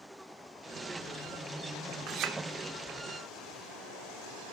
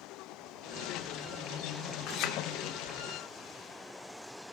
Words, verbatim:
(no speech)